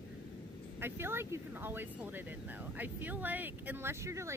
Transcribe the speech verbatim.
I feel like you can always hold it in though. I feel like unless you're like